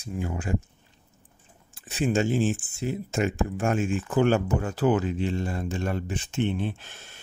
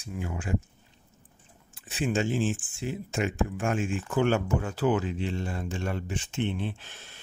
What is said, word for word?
Signore. Fin dagli inizi, tra i più validi collaboratori di, dell'Albertini